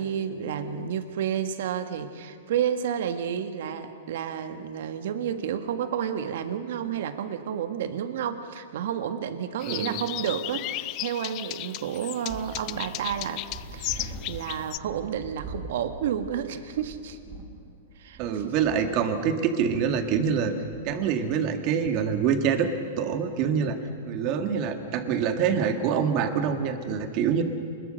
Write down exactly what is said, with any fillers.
làm như freelancer thì freelancer là gì? Là là là giống như, kiểu, không có công ăn việc làm, đúng hông? Hay là công việc không ổn định, đúng hông? Mà hông ổn định thì có nghĩa là Ừm. không được á. Theo quan niệm của, ơ, ông bà ta là là không ổn định là không ổn luôn á. Ừ, với lại còn một cái cái chuyện nữa là, kiểu như là, gắn liền với lại cái, gọi là, quê cha đất tổ á, kiểu như là, người lớn hay là đặc biệt là thế hệ của ông bà của Đông nha, là, kiểu như